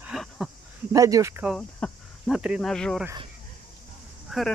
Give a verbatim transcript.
Надюшка вот на тренажерах. Хорошо.